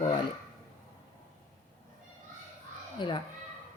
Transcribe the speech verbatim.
పోవాలి ఇలా.